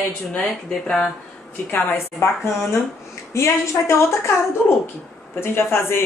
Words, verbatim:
médio, né? Que dê pra ficar mais bacana. E a gente vai ter outra cara do look. Depois a gente vai fazer